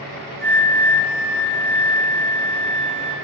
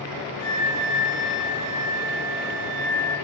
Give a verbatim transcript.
(no speech)